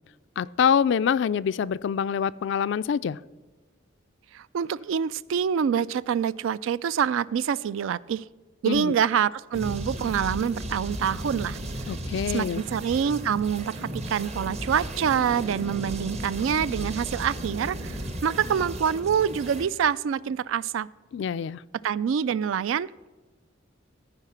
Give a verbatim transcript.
Atau memang hanya bisa berkembang lewat pengalaman saja? Untuk insting membaca tanda cuaca itu sangat bisa sih dilatih. Jadi Hmm, nggak harus menunggu pengalaman bertahun-tahun lah. oke. Semakin sering kamu memperhatikan pola cuaca dan membandingkannya dengan hasil akhir, maka kemampuanmu juga bisa semakin terasah. Ya, ya. Petani dan nelayan